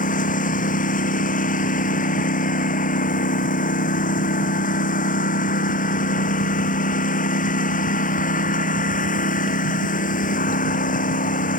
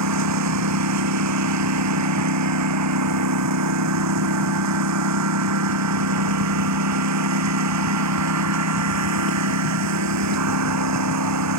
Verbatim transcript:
(no speech)